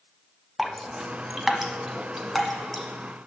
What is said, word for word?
(no speech)